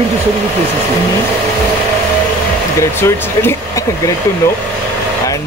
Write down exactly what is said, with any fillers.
To so many places. Mm-hmm. Great. So it's really great to know. And